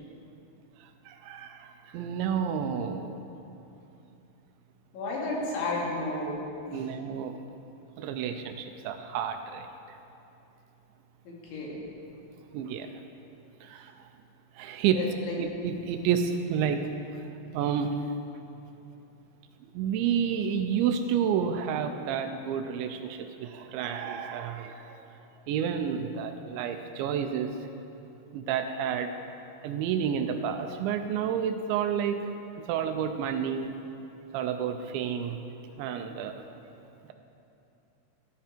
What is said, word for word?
No, Why that sad no? no. Relationships are hard, right? Okay. Yeah. It, Yes, it, like, it, it is like um, we used to have that good relationships with friends and even that life choices that had a meaning in the past, but now it's all like it's all about money, it's all about fame, and uh,